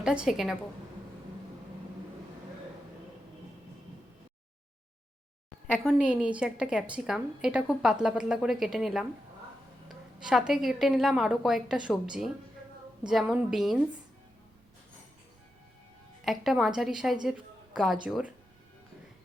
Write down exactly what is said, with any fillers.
ওটা ছেঁকে নেব। এখন নিয়ে নিয়েছি একটা ক্যাপসিকাম, এটা খুব পাতলা পাতলা করে কেটে নিলাম। সাথে কেটে নিলাম আরও কয়েকটা সবজি, যেমন বিনস, একটা মাঝারি সাইজের গাজর,